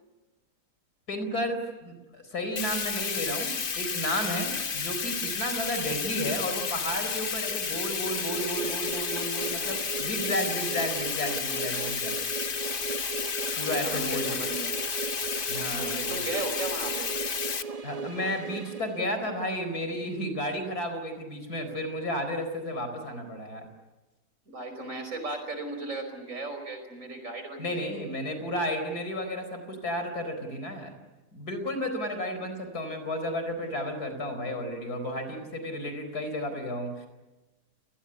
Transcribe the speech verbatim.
Pin curve सही नाम मैं नहीं ले रहा हूँ, एक नाम है जो कि इतना ज़्यादा डेडली है और वो पहाड़ के ऊपर ऐसे गोल गोल गोल गोल गोल गोल गोल गोल मतलब zig zag zig zag zig zag zig zag हो गया पूरा ऐसे गोल। हाँ तो गया हो क्या वहाँ पे? मैं बीच तक गया था भाई, मेरी गाड़ी खराब हो गई थी बीच में, फिर मुझे आधे रास्ते से वापस आना पड़ा यार। भाई तुम ऐसे बात कर रहे हो, मुझे लगा तुम गए हो गए, तुम मेरे गाइड बन। नहीं नहीं, मैंने पूरा आइटिनरी वगैरह सब कुछ तैयार कर रखी थी ना यार। बिल्कुल मैं तुम्हारा गाइड बन सकता हूँ, मैं बहुत जगह पे ट्रैवल करता हूँ भाई ऑलरेडी, और गुवाहाटी से भी रिलेटेड कई जगह पे गया हूँ।